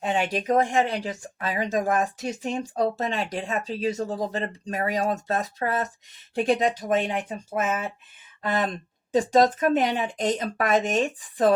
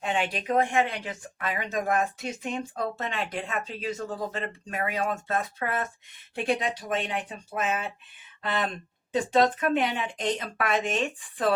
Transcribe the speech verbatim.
And I did go ahead and just iron the last two seams open. I did have to use a little bit of Mary Ellen's Best Press to get that to lay nice and flat. Um, this does come in at eight and five eighths, so